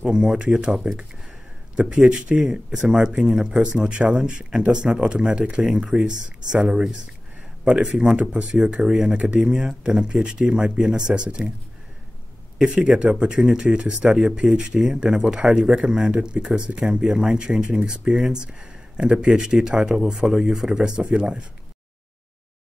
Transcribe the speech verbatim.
or more to your topic. The PhD is, in my opinion, a personal challenge and does not automatically increase salaries. But if you want to pursue a career in academia, then a PhD might be a necessity. If you get the opportunity to study a PhD, then I would highly recommend it because it can be a mind-changing experience and the PhD title will follow you for the rest of your life.